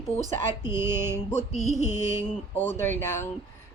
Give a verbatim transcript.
po sa ating butihing owner ng